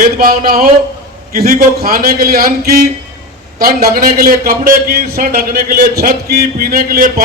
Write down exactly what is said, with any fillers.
भेदभाव ना हो, किसी को खाने के लिए अन्न की, तन ढकने के लिए कपड़े की, सर ढकने के लिए छत की, पीने के लिए